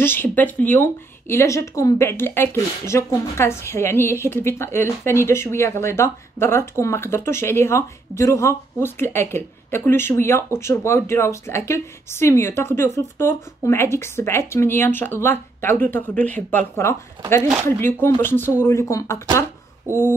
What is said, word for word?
جوج حبات في اليوم. الا جاتكم بعد الاكل جاكم قاصح يعني حيت الفنيده شويه غليظه ضراتكم ما قدرتوش عليها، ديروها وسط الاكل، تاكلوا شويه وتشربوها وديروها وسط الاكل. سيميو تاخذوه في الفطور، ومع ديك السبعة ثمانية ان شاء الله تعاودوا تاخذوا الحبه الاخرى. غادي نقلب لكم باش نصوروا لكم اكثر و